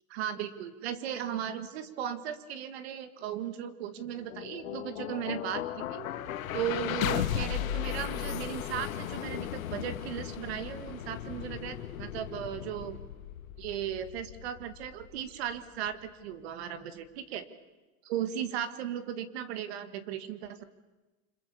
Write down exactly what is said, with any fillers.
हाँ, बिल्कुल। वैसे हमारे जैसे स्पॉन्सर्स के लिए मैंने अ, उन जो कोचिंग मैंने बताई एक दो कुछ जगह मैंने बात की थी, तो वो कह रहे थे कि मेरा मुझे मेरे हिसाब से जो मैंने अभी तक बजट की लिस्ट बनाई है, उस हिसाब से मुझे लग रहा है मतलब अ, जो ये फेस्ट का खर्चा है वो तीस चालीस हजार तक ही होगा हमारा बजट, ठीक है? तो उसी हिसाब से हम लोग को देखना पड़ेगा डेकोरेशन का सब।